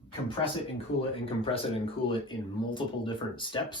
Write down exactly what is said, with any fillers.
compress it and cool it and compress it and cool it in multiple different steps